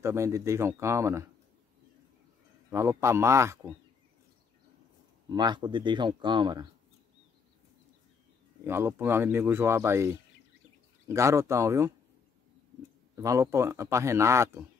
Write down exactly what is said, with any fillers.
também de, de João Câmara. Um alô para Marco. Marco de, de João Câmara. E um alô para meu amigo Joaba aí. Garotão, viu? Um alô para Renato.